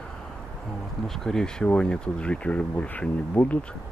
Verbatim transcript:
Вот. Но, скорее всего, они тут жить уже больше не будут.